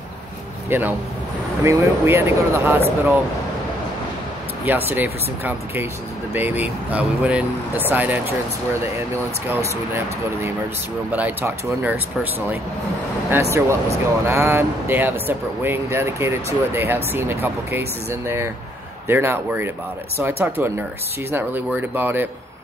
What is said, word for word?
you know, I mean, we, we had to go to the hospital yesterday for some complications with the baby. Uh, we went in the side entrance where the ambulance goes, so we didn't have to go to the emergency room, but I talked to a nurse personally, asked her what was going on. They have a separate wing dedicated to it. They have seen a couple cases in there. They're not worried about it. So I talked to a nurse. She's not really worried about it.